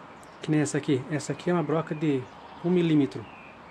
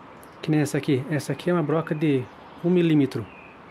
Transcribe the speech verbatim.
Que nem essa aqui. Essa aqui é uma broca de um milímetro.